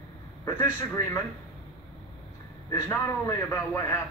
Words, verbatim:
But this agreement is not only about what happens